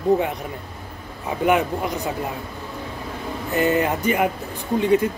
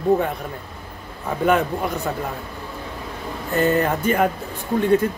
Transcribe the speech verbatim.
buuga akhrnay waxa bilaabay buug akhris bilaabay ee hadii aad iskuul ligatid